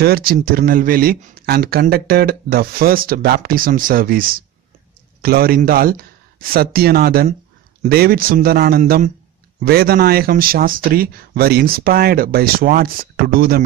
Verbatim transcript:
church in Tirunelveli and conducted the first baptism service. Glorindal, Satyanathan, David Sundaranandam, Vedanayagam Shastri were inspired by Schwartz to do the